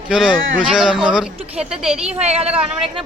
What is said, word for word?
চলো বসে রান্না কর। একটু খেতে দেরি হয়ে গেল কারণ আমরা এখানে